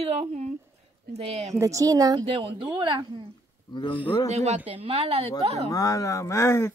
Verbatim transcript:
De, de China. De Honduras. De Honduras. De Guatemala, de Guatemala, todo. Guatemala, México.